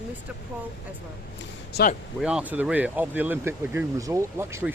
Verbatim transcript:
Mister Paul as well. So we are to the rear of the Olympic Lagoon Resort, luxury